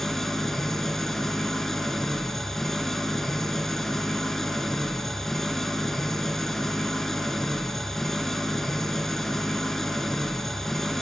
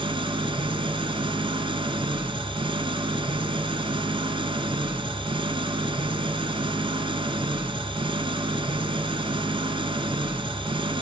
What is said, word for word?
(no speech)